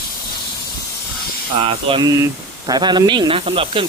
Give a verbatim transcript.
อ่าส่วนสายพานลัมมิ่งนะสำหรับเครื่อง